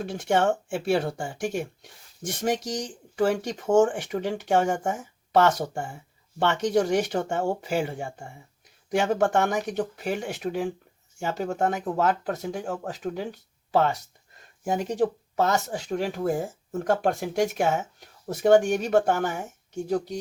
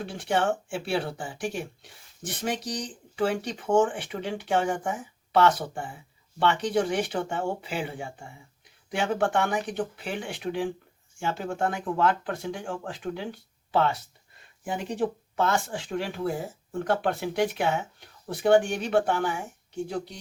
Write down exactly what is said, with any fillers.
Student क्या appear होता है, ठीक है, जिसमें कि ट्वेंटी फोर स्टूडेंट क्या हो जाता है, पास होता है, बाकी जो रेस्ट होता है वो फेल्ड हो जाता है। तो यहाँ पे बताना है कि जो फेल्ड स्टूडेंट, यहाँ पे बताना है कि what percentage of students passed, यानी कि जो पास स्टूडेंट हुए हैं उनका परसेंटेज क्या है। उसके बाद ये भी बताना है कि जो कि